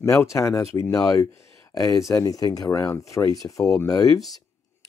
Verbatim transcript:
Meltan, as we know, is anything around three to four moves.